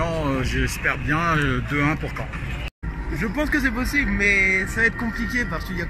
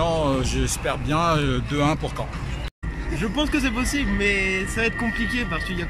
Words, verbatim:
Non, j'espère bien deux un pour Caen. Je pense que c'est possible, mais ça va être compliqué parce qu'il y a